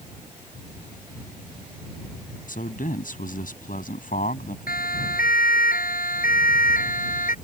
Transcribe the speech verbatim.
So dense was this pleasant fog that